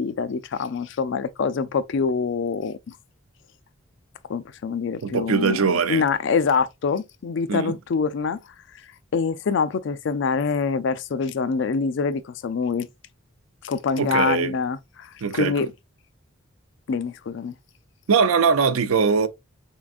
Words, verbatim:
vita, diciamo, insomma, le cose un po' più, come possiamo dire, Un po' più da più, giovani. na- esatto, vita Mm. notturna, e se no potresti andare verso le zone, le isole di Koh Samui, Koh Ok, Phangan, ok. quindi dimmi, scusami. No, no, no, no, dico,